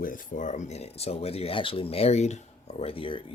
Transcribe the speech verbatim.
with for a minute. So whether you're actually married or whether you're